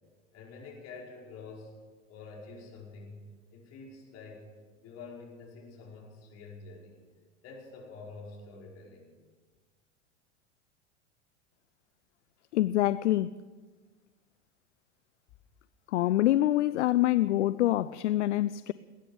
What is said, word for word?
And when a cat grows or achieves something, it feels like you are witnessing someone's real journey. That's the power of storytelling. Exactly. Comedy movies are my go to option when I'm stressed.